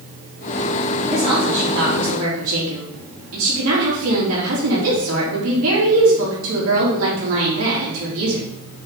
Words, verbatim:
This also she thought was the work of Jacob, and she could not help feeling that a husband of this sort would be very useful to a girl who liked to lie in bed and to abuse her.